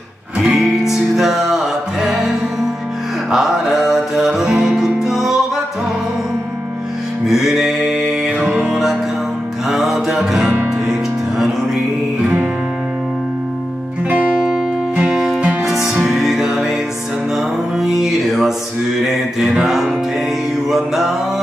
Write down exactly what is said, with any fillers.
いつだってあなたの言葉と胸の中戦ってきたのに、靴が目覚ないで忘れてなんて言わない